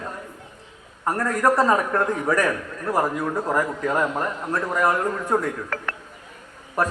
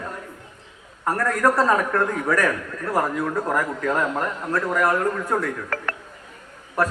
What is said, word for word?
അങ്ങനെ ഇതൊക്കെ നടക്കുന്നത് ഇവിടെയാണ് എന്ന് പറഞ്ഞുകൊണ്ട് കുറേ കുട്ടികളെ നമ്മളെ അങ്ങോട്ട് കുറേ ആളുകൾ വിളിച്ചുകൊണ്ടിരിക്കുന്നുണ്ട്.